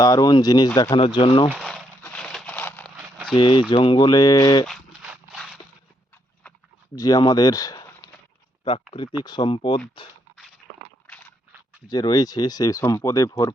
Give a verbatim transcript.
দারুণ জিনিস দেখানোর জন্য যে জঙ্গলে যে আমাদের প্রাকৃতিক সম্পদ যে রয়েছে সেই সম্পদে ভরপুর।